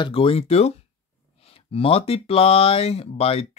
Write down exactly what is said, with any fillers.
going to multiply by